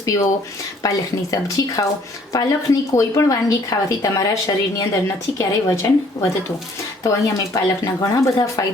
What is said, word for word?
પીવો, પાલકની સબ્જી ખાઓ. પાલકની કોઈ પણ વાનગી ખાવાથી તમારા શરીરની અંદર નથી ક્યારેય વજન વધતું. તો અહીંયા મેં પાલકના ઘણા બધા ફાયદા